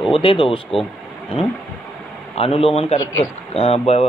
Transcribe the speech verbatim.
वो दे दो उसको। अनुलोमन कर